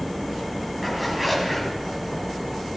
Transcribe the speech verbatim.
(no speech)